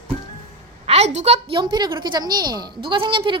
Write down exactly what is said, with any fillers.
아 누가 연필을 그렇게 잡니? 누가 색연필을